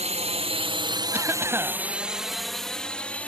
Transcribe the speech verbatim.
(no speech)